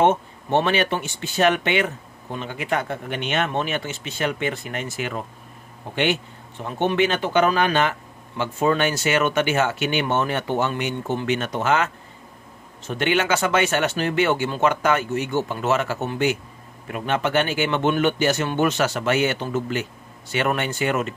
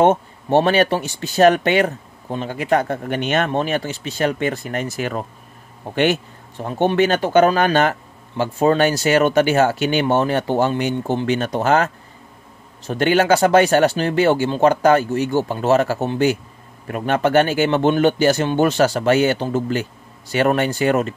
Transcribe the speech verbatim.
Oh, mo man niya itong special pair. Kung nakakita ka kaganiha, mo niya itong special pair si nine zero. Okay? So, ang kombi na to karon ana, mag four nine zero ta diha, kini mao niya to ang main kombi na to ha. So diri lang kasabay sa alas nuwebe og imong kwarta igo-igo pang duha ra ka kombi. Pero napagani kay mabunlot di asyong bulsa sabaye itong doble zero nine zero